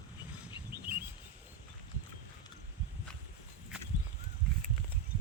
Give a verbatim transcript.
(no speech)